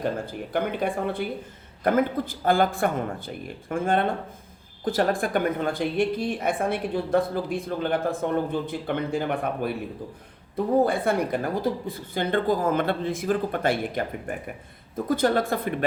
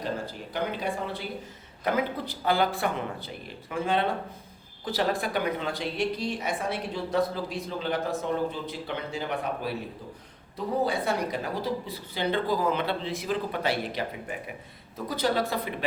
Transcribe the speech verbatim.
करना चाहिए। कमेंट कैसा होना चाहिए, कमेंट कुछ अलग सा होना चाहिए, समझ में आ रहा ना, कुछ अलग सा कमेंट होना चाहिए कि ऐसा नहीं कि जो दस लोग बीस लोग लगातार सौ लोग जो चीज़ कमेंट दे रहे हैं बस आप वही लिख दो, तो वो ऐसा नहीं करना। वो तो सेंडर को मतलब रिसीवर को पता ही है क्या फीडबैक है, तो कुछ अलग सा फीडबैक